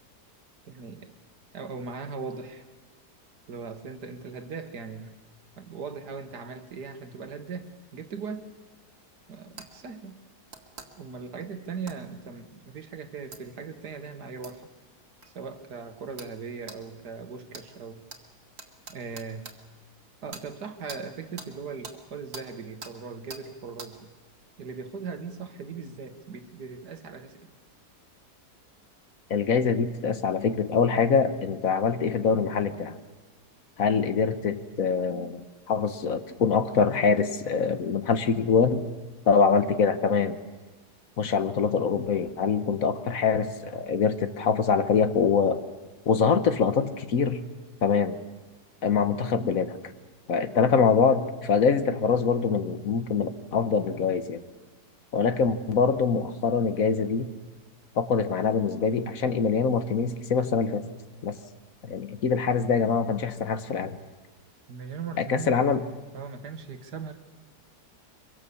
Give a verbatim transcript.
يعني أو أو معاها واضح، اللي هو أصل أنت أنت الهداف يعني، واضح أوي أنت عملت إيه عشان تبقى الهداف، جبت جوان سهلة. أما الحاجات التانية أنت مفيش حاجة فيها، في الحاجات التانية ليها معايير واضحة، سواء ككرة ذهبية أو كبوشكاش أو آه اه طب صح. فكرة اللي هو الكفار الذهبي دي، القارات، جائزة القارات دي اللي بياخدها دي صح، دي بالذات بت- بتتقاس على أساس إيه؟ الجائزة دي بتتقاس على فكرة، أول حاجة أنت عملت إيه في الدوري المحلي بتاعك. هل قدرت ت- تحافظ تكون أكتر حارس آه، ما دخلش فيك جوان؟ طب عملت كده تمام. خش على البطولات الأوروبية، هل كنت أكتر حارس آه، قدرت تحافظ على فريقك و... وظهرت في لقطات كتير؟ تمام. مع منتخب بلادك، فالتلاتة مع بعض، فجائزة الحراس برضو من ممكن من أفضل الجوائز يعني. ولكن برضو مؤخرا الجائزة دي فقدت معناها بالنسبة لي، عشان إيميليانو مارتينيز كسبها السنة اللي فاتت بس. يعني أكيد الحارس ده يا جماعة ما كانش أحسن حارس في العالم. مليانو كأس مارتينيز العالم اه ما كانش يكسبها.